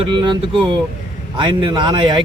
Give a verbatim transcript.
వెళ్ళినందుకు ఆయన్ని నానా